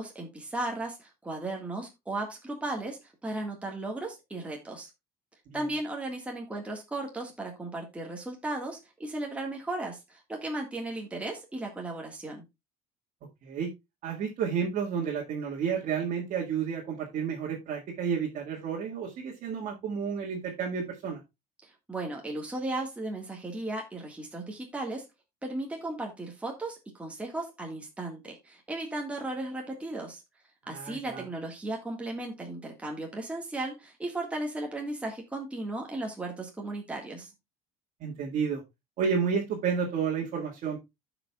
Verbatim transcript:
en pizarras, cuadernos o apps grupales para anotar logros y retos. Bien. También organizan encuentros cortos para compartir resultados y celebrar mejoras, lo que mantiene el interés y la colaboración. Ok. ¿Has visto ejemplos donde la tecnología realmente ayude a compartir mejores prácticas y evitar errores o sigue siendo más común el intercambio de personas? Bueno, el uso de apps de mensajería y registros digitales permite compartir fotos y consejos al instante, evitando errores repetidos. Ah, Así, la ya. tecnología complementa el intercambio presencial y fortalece el aprendizaje continuo en los huertos comunitarios. Entendido. Oye, muy estupendo toda la información.